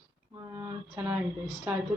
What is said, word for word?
ಚೆನ್ನಾಗಿದೆ, ಇಷ್ಟ ಆಯಿತು.